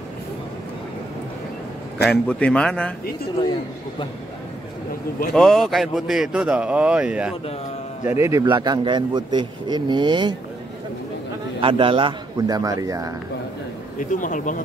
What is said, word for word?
Kain putih mana? Itu loh yang kubah. Oh, kain putih itu toh. Oh iya. Jadi di belakang kain putih ini adalah Bunda Maria. Itu mahal banget.